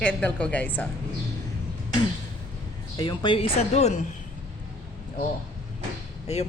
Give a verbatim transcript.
candle ko guys ha. Ayun pa yung isa dun. Oh. Ayun